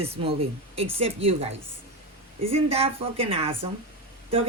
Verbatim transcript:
is moving, except you guys. Isn't that fucking awesome?